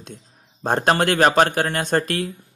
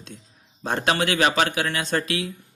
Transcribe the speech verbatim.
भारतामध्ये व्यापार करण्यासाठी